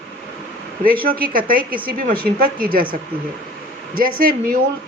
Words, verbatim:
रेशों की कताई किसी भी मशीन पर की जा सकती है। जैसे म्यूल